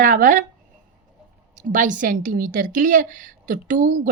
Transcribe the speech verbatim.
बराबर बाईस centimetre. Clear. तो टू